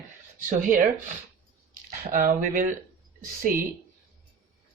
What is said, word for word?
So here uh, we will see